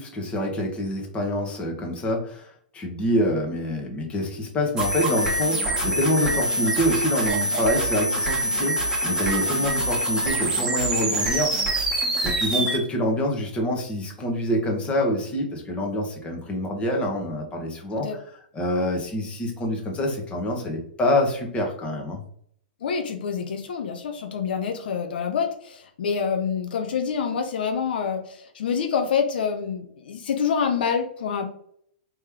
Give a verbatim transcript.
Parce que c'est vrai qu'avec les expériences, heu, comme ça, tu te dis, heu: «Mais mais qu'est-ce qui se passe?» mais en fait, dans le fond, il y a tellement d'opportunités aussi dans le monde du travail, c'est vrai que c'est compliqué, mais tu as il y a tellement d'opportunités qu'il y a toujours moyen de rebondir et puis bon, peut-être que l'ambiance justement, s'il se conduisait comme ça aussi, parce que l'ambiance, c'est quand même primordial, hein, on en a parlé Tout souvent, à heu, s'ils s'ils se conduisent comme ça, c'est que l'ambiance, elle est pas super quand même, hein. Oui, tu te poses des questions, bien sûr, sur ton bien-être, heu, dans la boîte. Mais, hem, comme je te dis, hein, moi, c'est vraiment, heu, je me dis qu'en fait, hem, c'est toujours un mal pour un